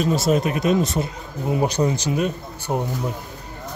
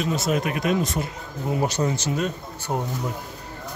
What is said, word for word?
Bir нәрсе айта кетейин, ушул машинанын ичинде мисалы мындай